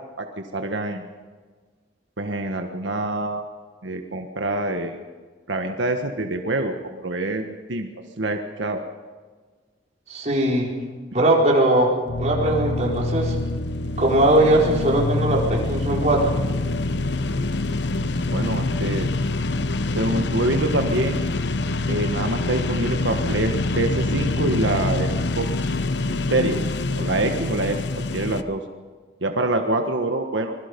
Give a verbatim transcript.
a que salgan pues en alguna eh, compra de la venta de esas de, de juegos, como lo es Steam, no sé si la he escuchado. Sí, bro, pero una pregunta, entonces, ¿cómo hago yo si solo tengo la PlayStation cuatro? Bueno, eh, según estuve viendo también, eh, nada más está disponible para P S cinco y la de Xbox Series, o la X o la S, si quieres las dos. Ya para la cuatro, bro, bueno,